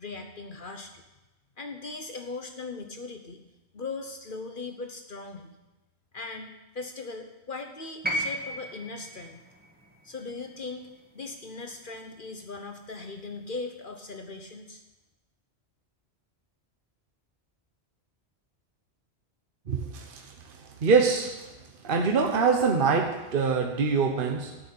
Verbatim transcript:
reacting harshly. And this emotional maturity grows slowly but strongly. And festival quietly shape our inner strength. So do you think this inner strength is one of the hidden gift of celebrations? Yes, and you know, as the night uh, dew opens,